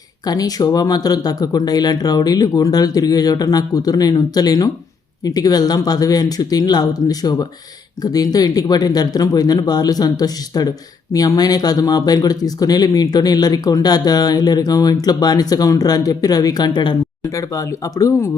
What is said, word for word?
కానీ శోభ మాత్రం తక్కకుండా ఇలాంటి రౌడీలు గుండాలు తిరిగే చోట నా కూతురు నేను ఉంచలేను, ఇంటికి వెళ్దాం పదవి అని శృతిని లాగుతుంది శోభ. ఇంకా దీంతో ఇంటికి పట్టిన దరిద్రం పోయిందని బాలు సంతోషిస్తాడు. మీ అమ్మాయినే కాదు మా అబ్బాయిని కూడా తీసుకుని వెళ్ళి మీ ఇంట్లోనే ఇల్లరిక ఉండి అది ఇల్లరిక ఇంట్లో బానిసగా ఉండరా అని చెప్పి రవికి అంటాడు అంటాడు బాలు. అప్పుడు